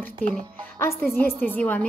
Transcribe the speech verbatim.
Tine. Astăzi este ziua mea